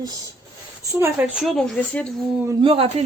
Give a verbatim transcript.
sous ma facture, donc je vais essayer de vous de me rappeler